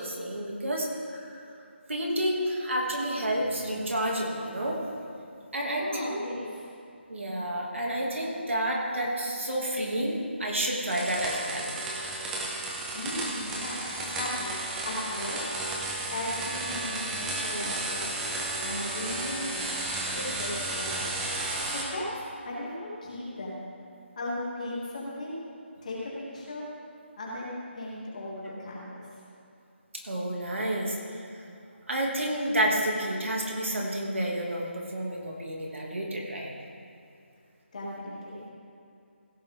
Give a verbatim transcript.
saying, because painting actually helps recharging, you know. And I think, yeah, and I think that that's so freeing. I should try that as well. I can even key them. I will paint something, take a picture, and then paint over the canvas. Oh, nice. I think that's the key. It has to be something where you're not performing or being evaluated, right? Definitely.